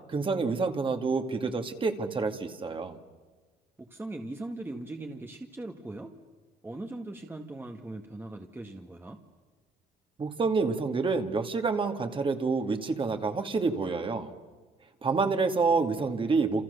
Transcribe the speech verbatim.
금상의 위상 변화도 비교적 쉽게 관찰할 수 있어요. 목성의 위성들이 움직이는 게 실제로 보여? 어느 정도 시간 동안 보면 변화가 느껴지는 거야? 목성의 위성들은 몇 시간만 관찰해도 위치 변화가 확실히 보여요. 밤하늘에서 위성들이 목